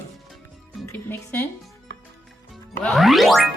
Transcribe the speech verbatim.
If it makes sense? Well.